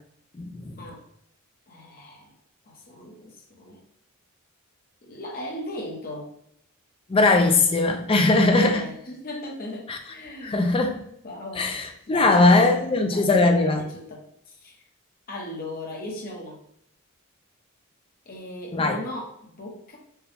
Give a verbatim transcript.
Ah, eh, passiamo alla questione. La- è il vento. Bravissime. Wow, dai, Brava, eh? Io non ci dai, sarei mi è arrivata. giunta. Allora, io ce n'ho una. E Vai. non ho bocca